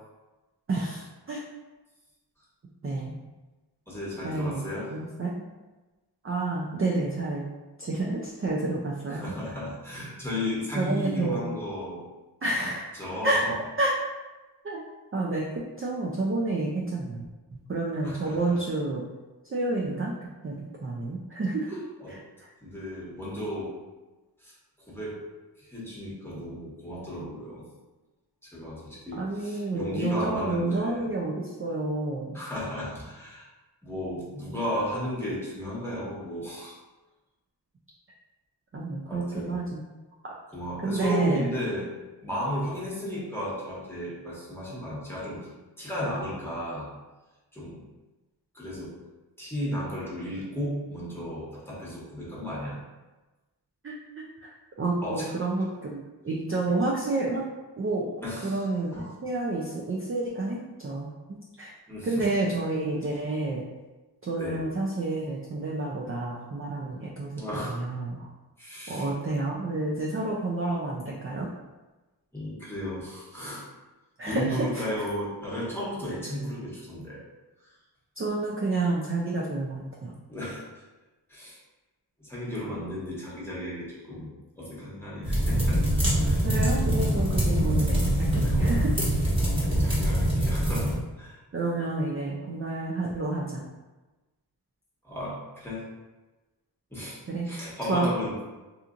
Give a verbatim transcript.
네. 어제 잘 네. 들어봤어요? 들어봤어요? 아, 네네. 잘, 지금 잘 들어봤어요. 저희 사귀기로 한 저번에도, 거 맞죠? 아, 네, 그쵸. 저번에 얘기했잖아요. 그러면 저번 주 수요일인가? 그때부터 아니에요? 어, 근데 먼저 고백해 주니까 너무 고맙더라고요. 제가 솔직히 아니, 용기가 안 여자가 먼저 하는 났는데, 게 어딨어요. 뭐, 누가 하는 게 중요한가요? 뭐, 아, 뭐, 그렇기도 아무튼, 하죠. 고마, 근데, 서로 근데 마음을 확인했으니까 저한테 말씀하신 거 아니에요? 제가 좀 티가 나니까, 좀, 그래서 티 난 걸 좀 읽고 먼저 답답해서 고백한 거 아니야? 어, 어, 뭐, 그런 것도 있죠. 뭐, 확실, 확, 뭐, 그런 확실함이 있, 있으니까 했죠. 근데 저희 이제, 네. 저는 사실 존댓말보다 반말하는 게 더 좋거든요. 어, 어때요? 네, 이제 서로 반말하면 안 될까요? 음, 그래요. 이름 부를까요? 아, 처음부터 애칭 부르는 게 좋던데. 저는 그냥 자기가 좋은 것 같아요. 사귄 지 얼마 안 됐는데 자기자기하기 조금 어색하네. 그래요? 네, 전 그게 좋은데. 자기자기하기. 그러면 이제 반말로 하자. 아, 그래. 그래? 좋아. 반말하면